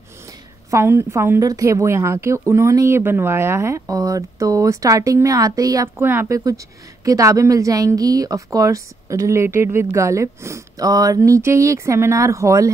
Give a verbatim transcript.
Found founder थे वो यहाँ के, उन्होंने ये बनवाया है। और तो स्टार्टिंग में आते ही आपको यहाँ पे कुछ किताबें मिल जाएंगी, of course related with Ghalib, और नीचे ही एक सेमिनार हॉल है।